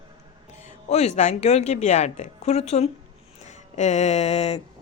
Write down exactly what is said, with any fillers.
O yüzden gölge bir yerde kurutun. Ee,